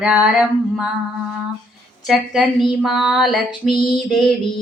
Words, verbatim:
రారమ్మ చక్కని మా లక్ష్మీదేవి